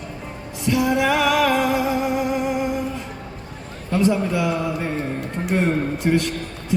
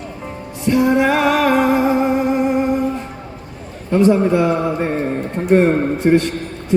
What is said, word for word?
사랑. 감사합니다. 네, 방금 들으시